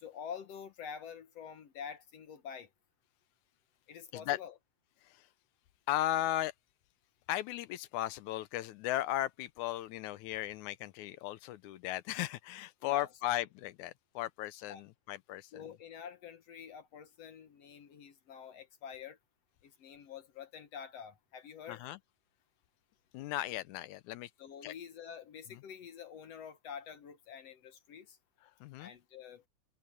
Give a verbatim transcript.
to although travel from that single bike. It is Is that possible. uh I believe it's possible because there are people, you know, here in my country also do that. Four, Yes. five like that. Four Uh, person, five so person. in our country, a person name is now expired. His name was Ratan Tata. Have you heard? Uh-huh. Not yet, not yet. Let me So check. he's a, Mm-hmm. basically he's a owner of Tata Groups and Industries, Mm-hmm. and uh,